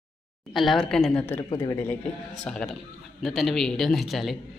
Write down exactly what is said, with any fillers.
എല്ലാവർക്കും എൻ്റെ ഇന്നത്തെ ഒരു പുതിയ വീഡിയോയിലേക്ക് സ്വാഗതം. ഇന്നത്തെ എൻ്റെ വീഡിയോ എന്ന് വെച്ചാൽ